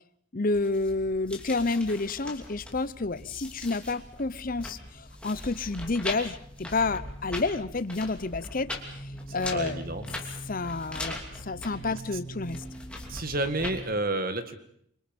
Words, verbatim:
le le cœur même de l'échange et je pense que, ouais, si tu n'as pas confiance en ce que tu dégages, tu es pas à l'aise, en fait, bien dans tes baskets, heu, C'est pas évident. ça ouais, ça ça impacte tout le reste. Si jamais, heu, là tu